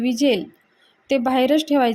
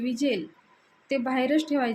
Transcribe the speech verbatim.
विझेल ते बाहेरच ठेवायचे.